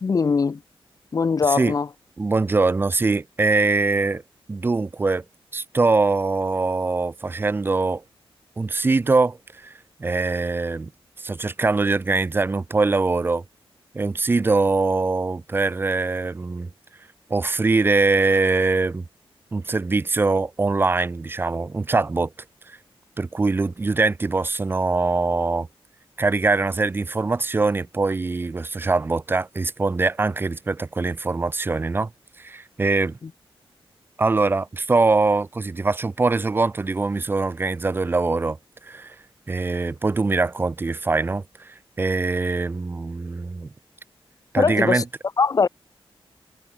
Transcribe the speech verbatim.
Dimmi, Sì, buongiorno. buongiorno, sì. Eh, dunque, sto facendo un sito, eh, sto cercando di organizzarmi un po' il lavoro. È un sito per ehm, offrire un servizio online, diciamo, un chatbot, per cui lu- gli utenti possono caricare una serie di informazioni e poi questo chatbot eh, risponde anche rispetto a quelle informazioni, no? E allora, sto così, ti faccio un po' resoconto di come mi sono organizzato il lavoro. E poi tu mi racconti che fai, no? E, mm, Però ti posso praticamente, interrompere?